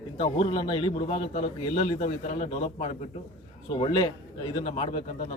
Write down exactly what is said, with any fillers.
ಇಂಥ ಊರುಗಳನ್ನು ಇಡೀ ಮುಳಬಾಗಿಲು ತಾಲೂಕು ಎಲ್ಲೆಲ್ಲಿದ್ದಾವೆ ಈ ಥರ ಎಲ್ಲ ಡೆವಲಪ್ ಮಾಡಿಬಿಟ್ಟು ಸೊ ಒಳ್ಳೆ ಇದನ್ನು ಮಾಡಬೇಕಂತ